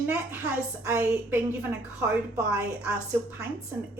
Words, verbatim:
Jeanette has a been given a code by uh, Silk Paints, and